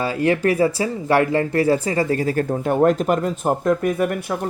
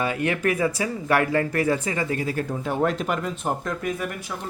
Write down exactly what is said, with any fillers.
ইয়ে পেয়ে যাচ্ছেন, গাইডলাইন পেয়ে যাচ্ছেন, এটা দেখে দেখে ড্রোনটা ওড়াইতে পারবেন। সফটওয়্যার পেয়ে যাবেন সকল